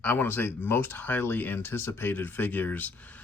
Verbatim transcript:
I want to say, most highly anticipated figures